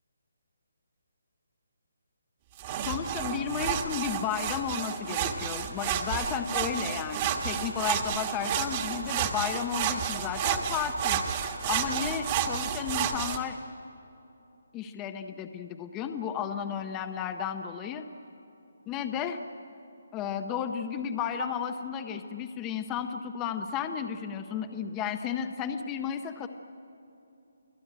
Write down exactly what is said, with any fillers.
Sonuçta bir Mayıs'ın bir bayram olması gerekiyor. Bak zaten öyle yani. Teknik olarak da bakarsan bizde de bayram olduğu için zaten tatil. Ama ne çalışan insanlar işlerine gidebildi bugün bu alınan önlemlerden dolayı, ne de e, doğru düzgün bir bayram havasında geçti. Bir sürü insan tutuklandı. Sen ne düşünüyorsun? Yani senin, sen hiç bir Mayıs'a kat